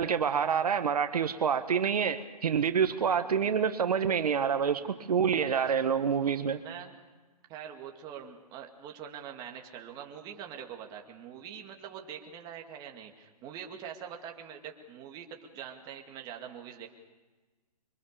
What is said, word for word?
के बाहर आ रहा है, मराठी उसको आती नहीं है, हिंदी भी उसको आती नहीं है, तो मैं समझ में ही नहीं आ रहा भाई उसको क्यों लिए जा रहे हैं लोग मूवीज में। खैर वो छोड़, वो छोड़ना मैं मैनेज कर लूंगा। मूवी का मेरे को बता कि मूवी मतलब वो देखने लायक है या नहीं। मूवी का कुछ ऐसा बता कि मैं देख, मूवी का तू जानते हैं कि मैं ज्यादा मूवीज देख